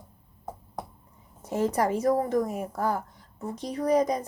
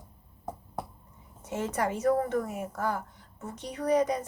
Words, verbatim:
제일 차 미소공동회가 무기 후회된